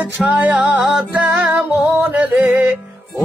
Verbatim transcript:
ছায়া তেমন রে